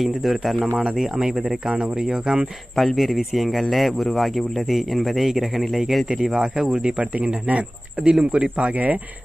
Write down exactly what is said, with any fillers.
இந்த ஒரு தருணமானது அமைவதற்கான ஒரு யோகம் பல்வேறு விஷயங்களில் உருவாகி உள்ளது என்பதை கிரக நிலைகள் தெளிவாக உறுதிப்படுத்துகின்றன. அதிலும் குறிப்பாக